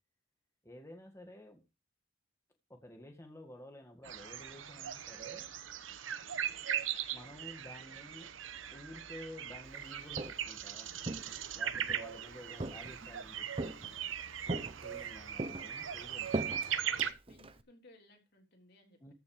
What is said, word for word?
ఏదైనా సరే ఒక రిలేషన్లో గొడవలైనప్పుడు అది ఏ రిలేషన్ అయినా సరే మనము దాన్ని ఊరికే దాని మీద ఈగో పెట్టుకుంటా లేకపోతే వాళ్ళ మీద ఏదైనా సాధించాలని చెప్పి